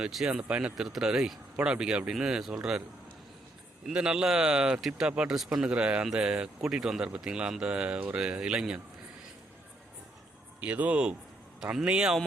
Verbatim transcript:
வச்சு அந்த பையனை திருத்துறாரு, போடா அப்படிக்கா அப்படின்னு சொல்கிறாரு. இந்த நல்லா டிப்டாப்பாக ட்ரெஸ் பண்ணுக்கிற அந்த கூட்டிகிட்டு வந்தார் பார்த்தீங்களா, அந்த ஒரு இளைஞன் ஏதோ தன்னையே அவமா